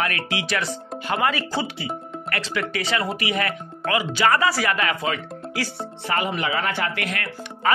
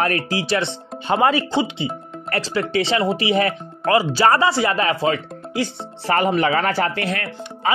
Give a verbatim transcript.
हमारे टीचर्स हमारी खुद की एक्सपेक्टेशन होती है और ज़्यादा से ज़्यादा एफर्ट इस साल हम लगाना चाहते हैं।